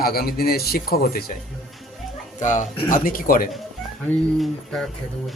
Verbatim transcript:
আগামী দিনে শিক্ষক হতে চাই, তা আপনি কি করেন? আমি একটা খেতে